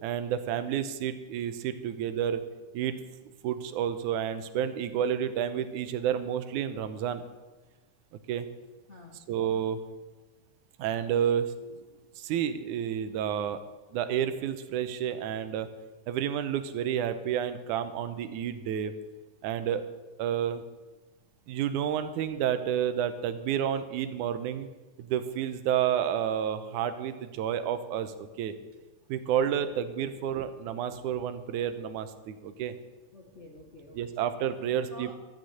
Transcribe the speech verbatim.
and the families sit eh, sit together, eat f- foods also, and spend equality time with each other, mostly in Ramzan. Okay, so and uh, see uh, the the air feels fresh, eh, and uh, everyone looks very happy and calm on the Eid day. And uh, uh, you know one thing that uh, that takbir on Eid morning, it fills the uh, heart with the joy of us. Okay, we called uh, takbir for namaz, for one prayer namaz thing. Okay, Okay, okay, yes, okay. after prayers, peop-